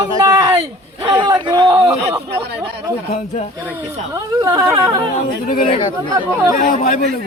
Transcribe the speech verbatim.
নাই আল্লাহ গো আল্লাহ ভাই বলে